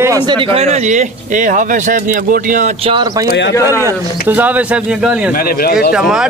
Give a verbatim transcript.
इनसे दिखाए ना जी, ये हाफिज साहब दी गोटियां चार पाइयां तो हाफिज साहब दी गालियां।